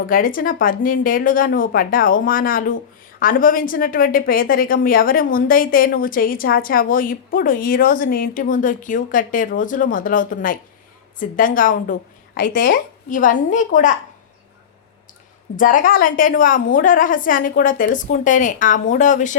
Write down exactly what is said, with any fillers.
గడిచిన పన్నెండేళ్లుగా నువ్వు పడ్డ అవమానాలు, అనుభవించినటువంటి పేదరికం, ఎవరి ముందైతే నువ్వు చేయి చాచావో ఇప్పుడు ఈరోజు నీ ఇంటి ముందు క్యూ కట్టే రోజులు మొదలవుతున్నాయి. సిద్ధంగా ఉండు. అయితే ఇవన్నీ కూడా జరగాలంటే నువ్వు ఆ మూడో రహస్యాన్ని కూడా తెలుసుకుంటేనే, ఆ మూడో విషయం